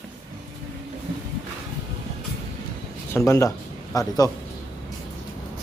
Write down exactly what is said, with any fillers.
Saan banda? Ah, dito.